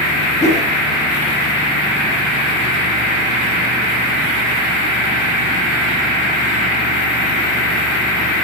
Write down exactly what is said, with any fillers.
(no speech)